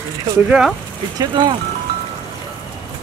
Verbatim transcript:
तो क्या पीछे तो